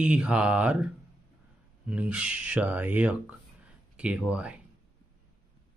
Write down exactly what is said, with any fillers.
હાર નિશ્ચાયક કહેવાય.